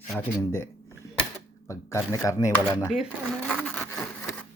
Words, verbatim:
Sa akin hindi. Pag karne-karne wala na. Beef ano?